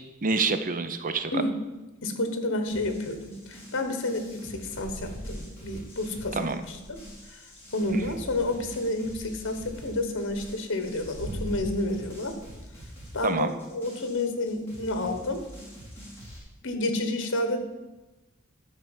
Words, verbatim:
Ne iş yapıyordun İskoçya'da? İskoçya'da ben şey yapıyordum. Ben bir sene yüksek lisans yaptım. Bir burs kazanmıştım. Tamam. Onunla. Sonra o bir sene yüksek lisans yapınca sana işte şey veriyorlar, oturma izni veriyorlar. Ben tamam. oturma iznini aldım. Bir geçici işlerde